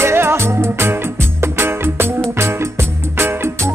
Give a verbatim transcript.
yeah.